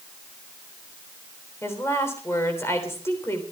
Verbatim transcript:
His last words I distinctly